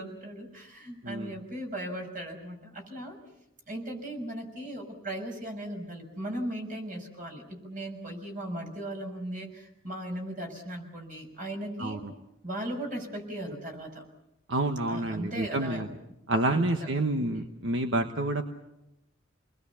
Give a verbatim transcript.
ఉంటాడు అని హ్మ్. జెప్పి భయపడతాడనమాట. అట్లా ఏంటంటే మనకి ఒక ప్రైవసీ అనేదుండాలి. మనం మెయింటైన్ జేసుకోవాలి. ఇప్పుడు నేను పొయ్యి మా మరిది వాళ్ళ ముందే మా ఆయన మీద అరిచినాననుకోండి, ఆయనకి అవును. వాళ్ళు గూడా రెస్పెక్ట్ ఇయ్యరు తర్వాత. ఆ! అవునవునండి. అంతే గదా! నిజమే అది. అలానే ఇట్లా. సేమ్ మీ భర్త గూడా